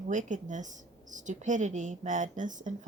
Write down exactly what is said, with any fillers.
wickedness, stupidity, madness, and